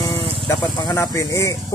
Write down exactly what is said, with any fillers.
dapat panghanapin, eh